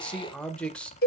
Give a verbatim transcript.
see objects